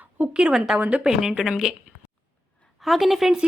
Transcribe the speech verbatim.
ಉಕ್ಕಿರುವಂಥ ಒಂದು ಪೆಂಡೆಂಟು ನಮಗೆ. ಹಾಗೆಯೇ ಫ್ರೆಂಡ್ಸ್